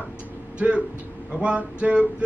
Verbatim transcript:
Two, a one, two, three.